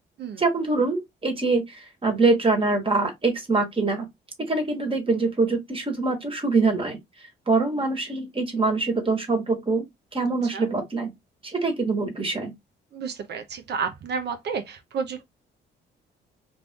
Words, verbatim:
হুম। যেমন ধরুন এই যে আ 'ব্লেড রানার' বা 'এক্স মাকিনা' এখানে কিন্তু দেখবেন যে প্রযুক্তি শুধুমাত্র সুবিধা নয়, বরং মানুষের এই যে মানসিকতা ও সম্পর্ক কেমন আচ্ছা, আসলে বদলায় সেটাই কিন্তু মূল বিষয়। বুঝতে পেরেছি। তো আপনার মতে প্রযুক্তি